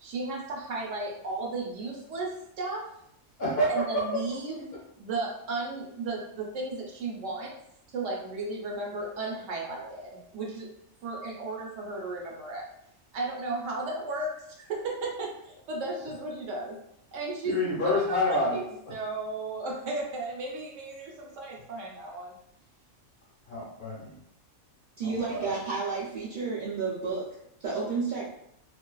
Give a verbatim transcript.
she has to highlight all the useless stuff and then leave the un the, the things that she wants to like really remember unhighlighted, which is for in order for her to remember it. I don't know how that works, but that's just what she does. And she's reverse highlights. So maybe maybe there's some science behind that one. How funny. Do you like that highlight feature in the book, the OpenStack